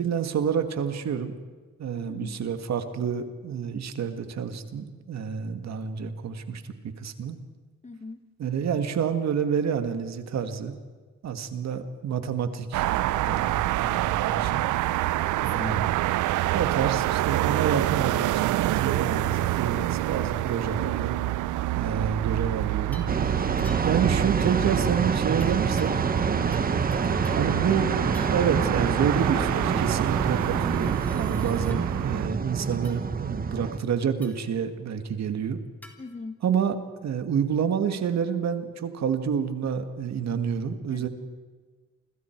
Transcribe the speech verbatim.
Freelance olarak çalışıyorum. Ee, bir süre farklı e, işlerde çalıştım. Ee, daha önce konuşmuştuk bir kısmını. Hı hı. Ee, yani şu an böyle veri analizi tarzı aslında matematik karşı e, o tarz işte ona yakın olduğu için freelance bazı projelerde e, görev alıyorum. Yani şu tekrar senin şeye gelirsek hani bu evet yani zorlu bir süreç kesinlikle katılıyorum. Yani bazen e, insanı bıraktıracak ölçüye belki geliyor. Hı hı. Ama e, uygulamalı şeylerin ben çok kalıcı olduğuna e, inanıyorum. Özellikle